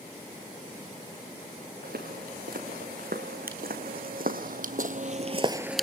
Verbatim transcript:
(no speech)